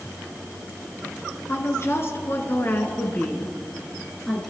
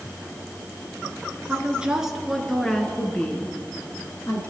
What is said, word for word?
I will just photograph the bay.